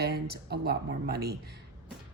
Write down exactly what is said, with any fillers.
and a lot more money.